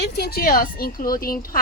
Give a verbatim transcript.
fifteen G Ls, including